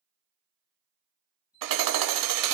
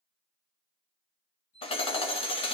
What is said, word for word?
(no speech)